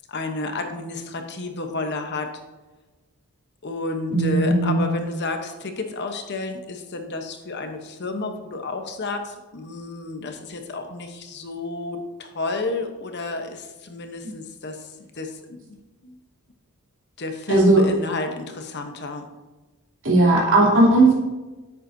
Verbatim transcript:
eine administrative Rolle hat. Und, äh aber wenn du sagst, Tickets ausstellen, ist denn das für eine Firma, wo du auch sagst: „Hm, das ist jetzt auch nicht so toll“, oder ist zumindest das das der Also Filminhalt interessanter? Ja, auch